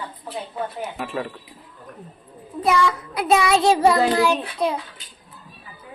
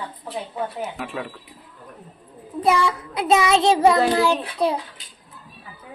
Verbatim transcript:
మాట్లాడుకో